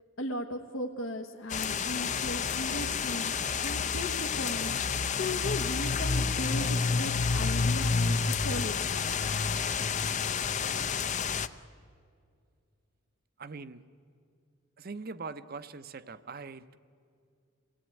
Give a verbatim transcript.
a lot of focus and we feel seriously and keep performing. So you know these are basic which I really need to follow them. I mean, thinking about the question setup, I